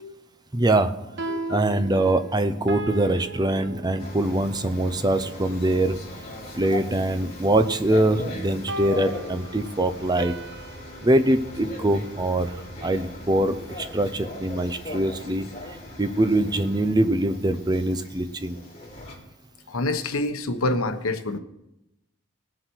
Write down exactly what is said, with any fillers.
Yeah, and uh, I'll go to the restaurant and pull one samosas from their plate and watch uh, them stare at empty fork like, where did it go? Or I'll pour extra chutney mysteriously. People will genuinely believe their brain is glitching. Honestly, supermarkets would